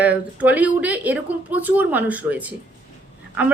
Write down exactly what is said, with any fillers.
টলিউডে এরকম প্রচুর মানুষ রয়েছে। আমরা